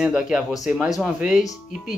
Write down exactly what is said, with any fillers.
Aqui a você mais uma vez e pedir